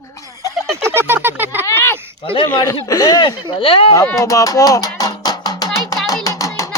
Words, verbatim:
ભલે મારી ભલે ભલે બાપો બાપો કઈ ચાવી લેતો